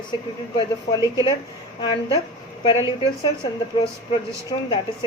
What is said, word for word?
secreted by the follicular and the paraluteal cells, and the progesterone that is